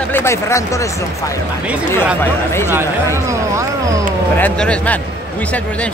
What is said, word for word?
play by Ferran Torres is on fire, man. Amazing Ferran Torres. Amazing, amazing. I don't know, I don't know. Ferran Torres, man. We said redemption.